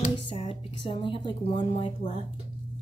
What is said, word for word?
really sad because I only have like one wipe left.